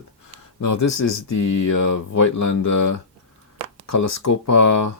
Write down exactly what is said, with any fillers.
Now this is the uh, Voigtlander Color Scopa